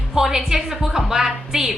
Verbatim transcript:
potential ที่จะพูดคำว่าจีบ